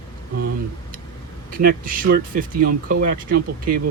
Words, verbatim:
Um, connect the short fifty ohm coax jumper cable